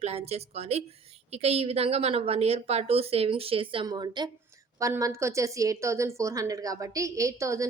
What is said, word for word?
Plan చేసుకోవాలి. ఇక ఈ విధంగా మనం వన్ ఇయర్ పాటు సేవింగ్స్ చేసాము అంటే వన్ మంత్కి వచ్చేసి ఎయిట్ థౌజండ్ ఫోర్ హండ్రెడ్ కాబట్టి ఎయిట్ థౌజండ్